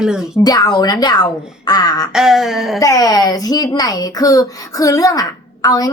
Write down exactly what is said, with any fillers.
เลยเดานะเดาอ่าเออแต่ที่ไหนคือคือเรื่องอ่ะเอา